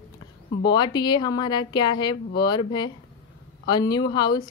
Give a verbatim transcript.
Bot ये हमारा क्या है, वर्ब है। A new house